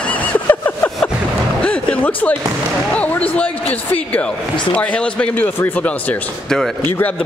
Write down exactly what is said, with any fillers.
It looks like, oh, where'd his legs, his feet go? All right, hey, let's make him do a three flip down the stairs. Do it. You grab the